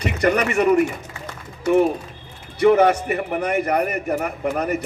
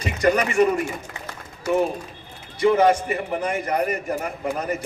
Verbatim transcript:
ठीक चलना भी जरूरी है। तो जो रास्ते हम बनाए जा रहे हैं बनाने